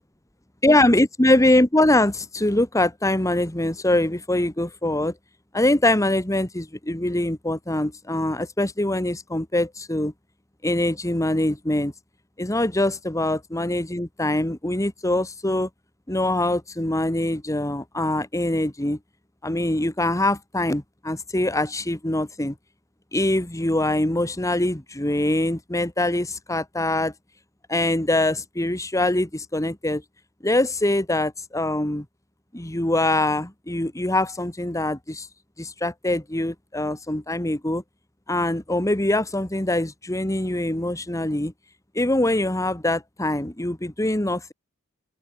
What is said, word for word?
Yeah, um, it may be important to look at time management, sorry, before you go forward. I think time management is re- really important, uh, especially when it's compared to energy management. It's not just about managing time, we need to also know how to manage uh, our energy. I mean, you can have time and still achieve nothing if you are emotionally drained, mentally scattered, and uh, spiritually disconnected. Let's say that um you are you you have something that dis- distracted you uh, some time ago, and or maybe you have something that is draining you emotionally. Even when you have that time, you'll be doing nothing